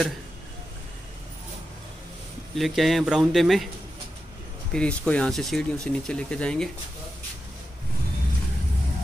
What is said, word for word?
लेके आए हैं बरामदे में, फिर इसको यहाँ से सीढ़ियों से नीचे लेके जाएंगे।